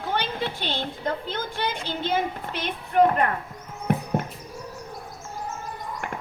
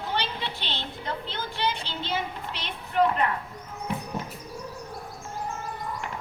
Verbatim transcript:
going to change the future Indian space program.